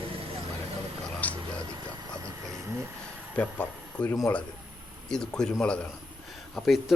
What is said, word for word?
മരങ്ങൾ കറാമ്പ് ജാതിക്ക, അത് കഴിഞ്ഞ് പെപ്പർ, കുരുമുളക്. ഇത് കുരുമുളകാണ്. അപ്പോൾ ഇത്ര